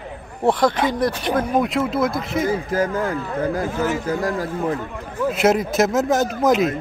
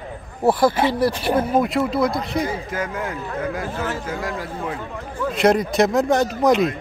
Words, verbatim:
واخا كاين الثمن موجود وهداك الشيء. الثمن الثمن الثمن ما عند موالي. شاري الثمن ما عند موالي.